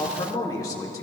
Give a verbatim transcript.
harmoniously